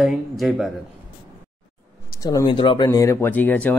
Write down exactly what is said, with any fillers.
જય ભારત। ચલો મિત્રો, આપણે નેરે પહોંચી ગયા છે।